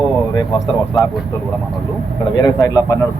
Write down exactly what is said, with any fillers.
రేపు వస్తారు స్లాబ్ వస్తారు కూడా మన వాళ్ళు. ఇక్కడ వేరే సైడ్లో పని నడుస్తుంది.